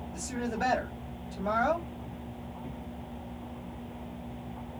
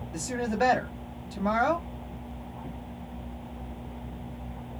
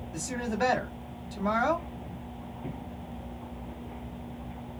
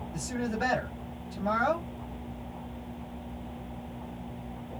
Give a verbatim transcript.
The sooner the better. Tomorrow?